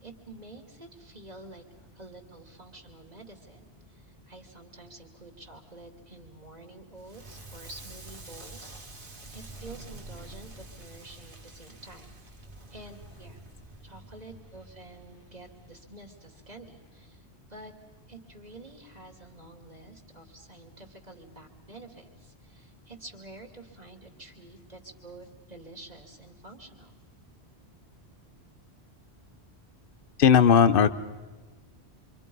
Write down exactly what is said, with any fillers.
It makes it feel like a little functional medicine. I sometimes include chocolate in morning oats or smoothie bowls. It feels indulgent but nourishing at the same time. And yes, chocolate often get dismissed as candy, but it really has a long list of scientifically backed benefits. It's rare to find a treat that's both delicious and functional. Cinnamon or